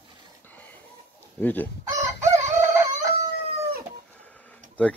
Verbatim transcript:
Видите? Так,